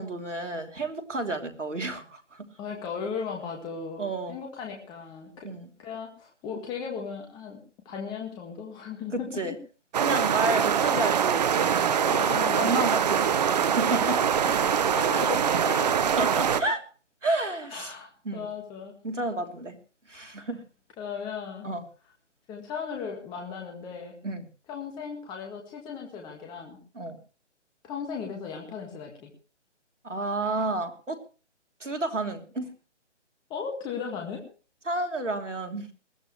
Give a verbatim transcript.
정도는 행복하지 않을까 오히려. 어, 그러니까 얼굴만 봐도 어. 행복하니까 그, 응. 그냥 뭐 길게 보면 한 반년 정도? 그치? 그냥 말 못해가지고 엄마 같은 응. 좋아 좋아 괜찮은 것 같은데. 그러면 어. 지금 차은우를 만나는데 응. 평생 발에서 치즈 냄새 나기랑 어. 평생 입에서 양파 냄새 나기. 아, 어? 둘 다 가능. 어? 둘 다 가능? 차은우라면